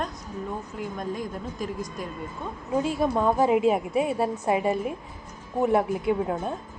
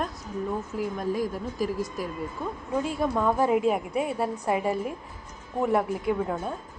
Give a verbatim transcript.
Low ಫ್ಲೇಮಲ್ಲೇ ಇದನ್ನು ತಿರುಗಿಸ್ತಾ ಇರಬೇಕು. ನೋಡಿ, ಈಗ ಮಾವ ರೆಡಿ ಆಗಿದೆ. ಇದನ್ನು ಸೈಡಲ್ಲಿ ಕೂಲ್ ಆಗಲಿಕ್ಕೆ ಬಿಡೋಣ.